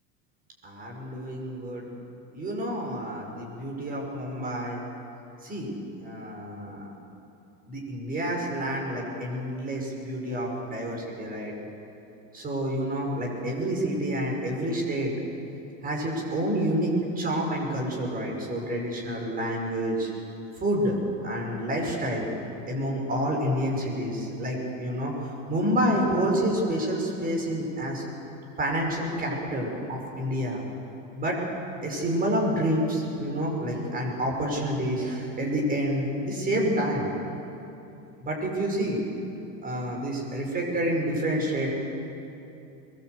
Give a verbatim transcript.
I'm doing good. You know, uh, the beauty of Mumbai. See, uh, the India's land like endless beauty of diversity, right? So, you know, like every city and every state has its own unique charm and culture, right? So, traditional language, food, and lifestyle among all Indian cities. Like, you know, Mumbai holds a special space in as financial capital of India, but a symbol of dreams, you know, like and opportunities at the end, the same time. But if you see uh, this reflected in different state,